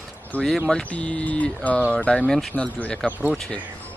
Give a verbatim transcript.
तो ये multi dimensional जो एक अप्रोच है